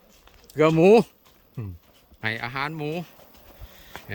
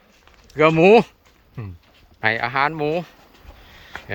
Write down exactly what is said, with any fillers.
เกลือหมูให้อาหารหมู